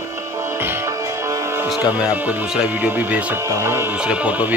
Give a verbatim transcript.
इसका मैं आपको दूसरा वीडियो भी भेज सकता हूँ, दूसरे फ़ोटो भी